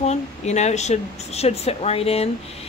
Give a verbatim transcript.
one, you know, it should should fit right in.